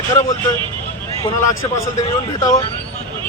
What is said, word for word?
खरं बोलतोय, कोणाला आक्षेप असेल त्यांनी येऊन भेटावं.